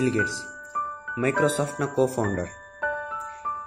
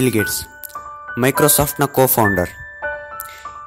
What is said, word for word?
Bill Gates, ಮೈಕ್ರೋಸಾಫ್ಟ್ನ co founder.